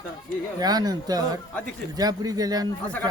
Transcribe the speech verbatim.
त्यानंतर विजापुरी गेल्यानंतर